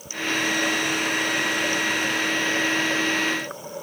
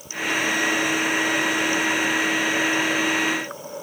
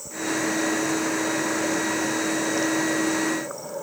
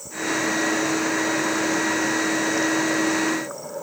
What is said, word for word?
(no speech)